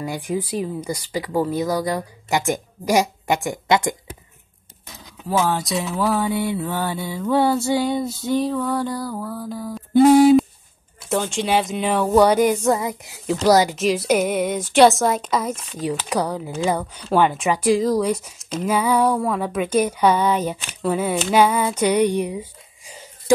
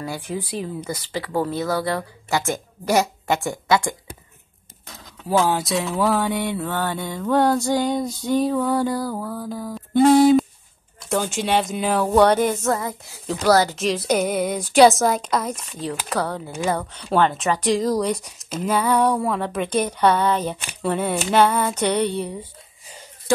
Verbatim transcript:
And if you see the Despicable Me logo, that's it. That's it. That's it. Wanting, wanting, wanting, wanting, see, wanna, wanna. Don't you never know what it's like? Your blood juice is just like ice. You're cold and low, wanna try to waste, and now wanna break it higher. Wanna not to use.